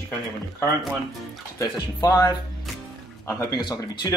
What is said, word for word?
You currently have on your current one, it's PlayStation five. I'm hoping it's not going to be too